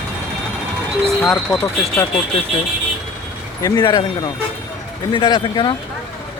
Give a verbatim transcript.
Sir কত চেষ্টা করতেছে। এমনি দাঁড়িয়ে আছেন কেন? এমনি দাঁড়িয়ে আছেন কেন?